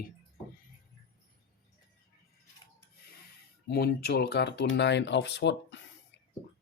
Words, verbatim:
Muncul kartu Nine of Swords.